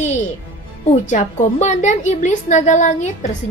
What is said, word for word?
Ucap komandan iblis naga langit tersenyum